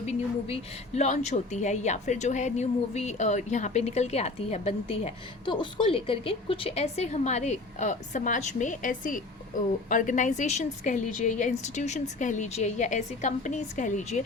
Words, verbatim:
भी new movie launch होती है या फिर जो है न्यू मूवी यहाँ पे निकल के आती है, बनती है, तो उसको लेकर के कुछ ऐसे हमारे आ, समाज में ऐसी ऑर्गेनाइजेशंस कह लीजिए या इंस्टीट्यूशंस कह लीजिए या ऐसी कंपनीज कह लीजिए